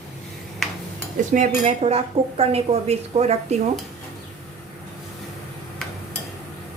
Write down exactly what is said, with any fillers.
इसमें अभी मैं थोड़ा कुक करने को अभी इसको रखती हूँ।